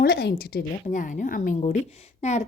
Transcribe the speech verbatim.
മോള് എണീറ്റിട്ടില്ല. അപ്പോൾ ഞാനും അമ്മയും കൂടി നേരത്തെ